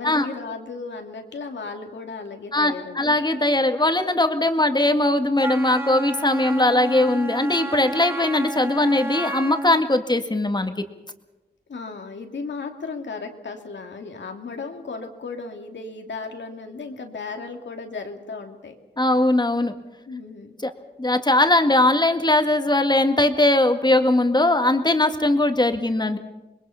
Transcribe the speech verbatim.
ఆ! మనకి రాదు అన్నట్ల వాళ్ళు కూడా అలాగే ఆ! తయారయ్యారు. అలాగే తయారయ్యారు. వాళ్ళేందంటే ఒకటే మాట "ఏమవ్వదు మేడం మా కోవిడ్ సమయంలో అలాగే ఉంది." అంటే ఇప్పుడు ఎట్లా అయిపోయిందంటే చదువనేది అమ్మకానికొచ్చేసింది మనకి. ఆ! ఇది మాత్రం కరెక్ట్ అసల. అమ్మడం, కొనుక్కోవడం ఇదే ఈ దారిలోనే ఉంది. ఇంకా బేరాలు కూడా జరుగుతా ఉంటాయి. అవునవును. హ్మ్. చ జ చాలా అండి. ఆన్‌లైన్ క్లాసెస్ వల్ల ఎంతైతే ఉపయోగం ఉందో అంతే నష్టం కూడా జరిగిందండి.